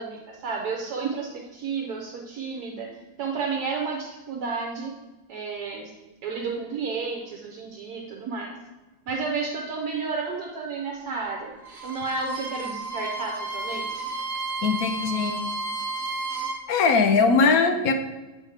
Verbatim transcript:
sabe? Eu sou introspectiva, eu sou tímida, então para mim era uma dificuldade. é, eu lido com clientes hoje em dia e tudo mais. Mas eu vejo que eu estou melhorando também nessa área. Então não é algo que eu quero descartar totalmente. Entendi. É, é uma. eu-